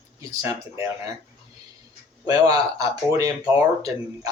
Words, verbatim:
get something down there. Well, I, I poured in part, and